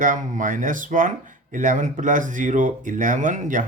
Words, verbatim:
का minus one, eleven plus zero eleven, यहाँ